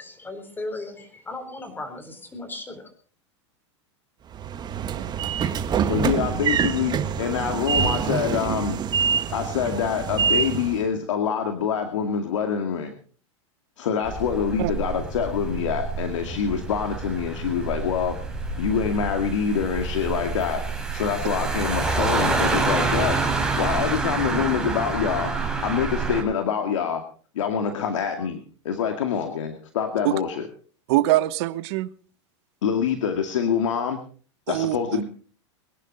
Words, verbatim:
Are you serious? I don't want a furnace. It's too much sugar. When we are basically in that room, I said, um, I said that a baby is a lot of black women's wedding ring. So that's what Alita got upset with me at, and then she responded to me, and she was like, "Well, you ain't married either," and shit like that. So that's why I came up saying that. Well, every time the room is about y'all, I make a statement about y'all. Y'all want to come at me. It's like, come on, gang, stop that who, bullshit. Who got upset with you? Lolita, the single mom. That's Ooh. supposed to.